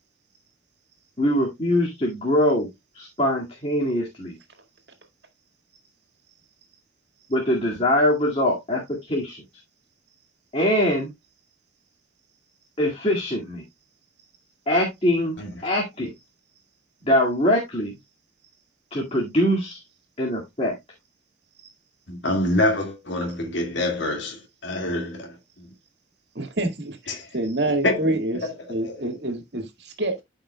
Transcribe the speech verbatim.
We refuse to grow spontaneously with the desired result, efficacious and efficiently, acting, acting directly to produce an effect. I'm never going to forget that verse. I heard that. ninety-three is, is, is, is sketch.